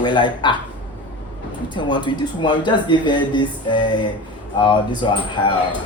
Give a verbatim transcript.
We're like, ah, one twenty, this woman, we just gave her this, uh, uh, this one, uh,